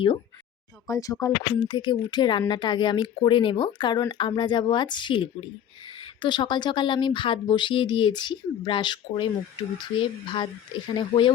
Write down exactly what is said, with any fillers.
সকাল সকাল ঘুম থেকে উঠে রান্নাটা আগে আমি করে নেব, কারণ আমরা যাব আজ শিলিগুড়ি। তো সকাল সকাল আমি ভাত বসিয়ে দিয়েছি, ব্রাশ করে মুখ টুক ধুয়ে ভাত এখানে হয়েও